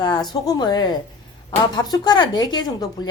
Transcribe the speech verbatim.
소금을 아, 밥숟가락 네 개 정도 분량